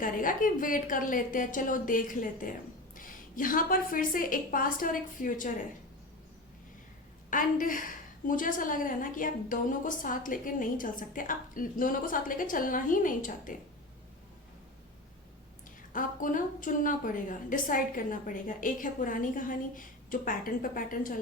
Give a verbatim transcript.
करेगा कि वेट कर लेते हैं, चलो देख लेते हैं। यहाँ पर फिर से एक पास्ट और एक फ्यूचर है, एंड मुझे ऐसा लग रहा है ना कि आप दोनों को साथ लेकर नहीं चल सकते, आप दोनों को साथ लेकर चलना ही नहीं चाहते। आपको ना चुनना पड़ेगा, डिसाइड करना पड़ेगा। एक है पुरानी कहानी जो पैटर्न पे पैटर्न चल